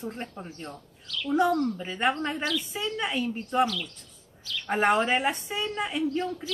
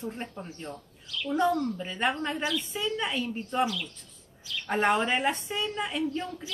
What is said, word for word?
Jesús respondió: un hombre daba una gran cena e invitó a muchos. A la hora de la cena envió un criado